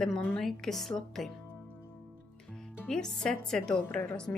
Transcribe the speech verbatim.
лимонної кислоти. І все це добре розмішати.